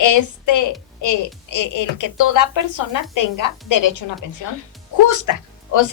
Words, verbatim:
este, eh, eh, el que toda persona tenga derecho a una pensión justa.